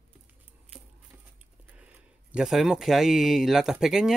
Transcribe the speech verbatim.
Ya sabemos que hay latas pequeñas